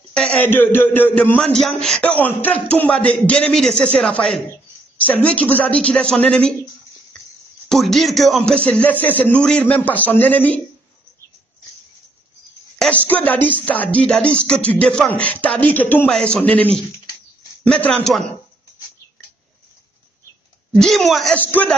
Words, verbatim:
euh, de, de, de, de mendiants et on traite Toumba d'ennemi de, de C C Raphaël. C'est lui qui vous a dit qu'il est son ennemi? Pour dire qu'on peut se laisser se nourrir même par son ennemi? Est-ce que Dadis t'a dit, Dadis que tu défends, t'a dit que Toumba est son ennemi? Maître Antoine, dis-moi, est-ce que